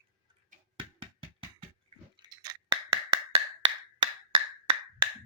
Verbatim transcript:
(no speech)